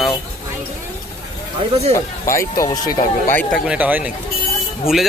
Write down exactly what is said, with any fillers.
Pipe আছে, pipe তো অবশ্যই থাকবে, পাইপ থাকবে না এটা হয় নাকি? ভুলে